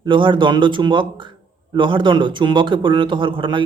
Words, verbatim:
লোহার দণ্ড চুম্বক লোহার দণ্ড চুম্বকে পরিণত হওয়ার ঘটনা